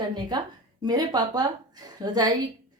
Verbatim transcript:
करने का। मेरे पापा रजाई